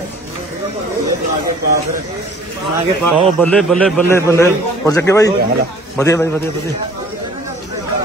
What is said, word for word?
ਬੱਲੇ ਬੱਲੇ ਬੱਲੇ ਬੱਲੇ। ਹੋਰ ਜੱਗੇ ਭਾਈ ਵਧੀਆ ਭਾਈ ਵਧੀਆ ਵਧੀਆ।